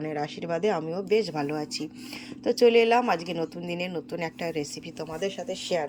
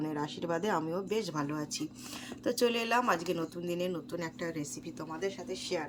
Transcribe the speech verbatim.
এর আশীর্বাদে আমিও বেশ ভালো আছি। তো চলে এলাম আজকে নতুন দিনে নতুন একটা রেসিপি তোমাদের সাথে শেয়ার